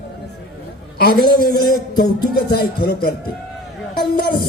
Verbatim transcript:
आगळं वेगळं कौतुकच आहे खरोखर ते.